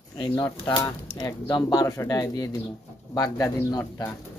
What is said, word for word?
এই নটটা একদম বারোশো টাকা দিয়ে দিব, বাগদাদির নটটা।